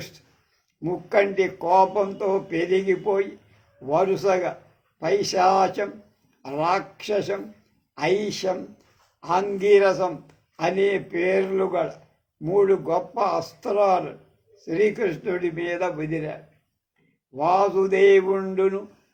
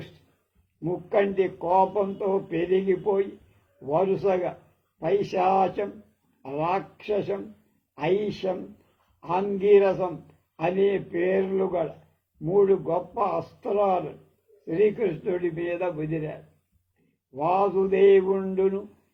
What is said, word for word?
ముక్కంటి కోపంతో పెరిగిపోయి వరుసగా పైశాచం, రాక్షసం, ఐశం, అంగిరసం అనే పేర్లు గల మూడు గొప్ప అస్త్రాలు శ్రీకృష్ణుడి మీద వదిలాడు. వాసుదేవుండును